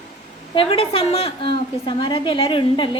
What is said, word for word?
എവിടെ സമ്മ ആ ഓക്കെ സമാരാധ്യ എല്ലാവരും ഉണ്ടല്ലേ.